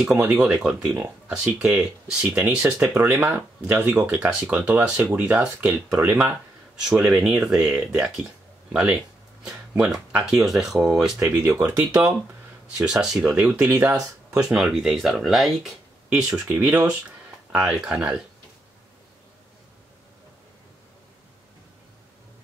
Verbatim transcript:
y como digo, de continuo. Así que si tenéis este problema, ya os digo que casi con toda seguridad que el problema suele venir de, de aquí, ¿vale? Bueno, aquí os dejo este vídeo cortito. Si os ha sido de utilidad, pues no olvidéis dar un like y suscribiros al canal.